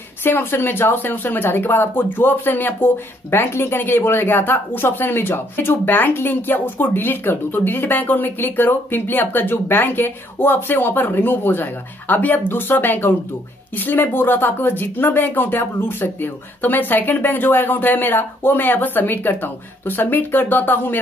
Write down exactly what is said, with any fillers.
Same option में जाओ। Same option में जाने के बाद आपको जो ऑप्शन में आपको बैंक लिंक करने के लिए बोला गया था उस ऑप्शन में जाओ। जो बैंक लिंक किया उसको डिलीट कर दो। तो डिलीट बैंक अकाउंट में क्लिक करो, सिंपली आपका जो बैंक है वो आपसे वहां पर रिमूव हो जाएगा। अभी आप दूसरा बैंक अकाउंट दो, इसलिए मैं बोल रहा था आपके पास जितना बैंक अकाउंट है आप लूट सकते हो। तो मैं सेकंड बैंक जो अकाउंट है मेरा वो मैं यहाँ पर सबमिट करता हूँ। तो सबमिट कर देता हूँ।